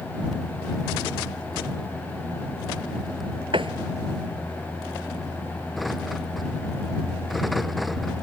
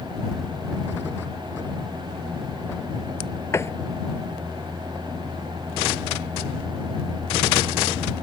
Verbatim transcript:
(no speech)